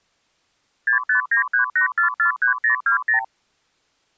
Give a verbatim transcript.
(no speech)